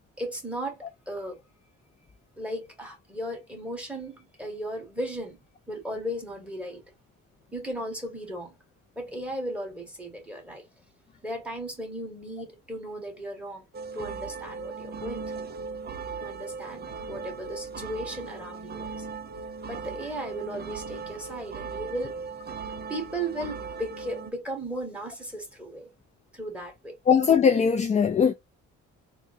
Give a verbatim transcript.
It's not uh, like uh, your emotion, uh, your vision will always not be right. You can also be wrong, but AI will always say that you're right. There are times when you need to know that you're wrong to understand what you're going through, to understand whatever the situation around you is. But the AI will always take your side, and you will people will bec- become more narcissists through it through that way. Also delusional.